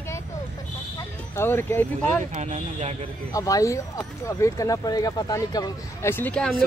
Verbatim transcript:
और क्या खाना ना जा करके अब भाई अब वेट करना पड़ेगा, पता नहीं कब। एक्चुअली क्या हम लोग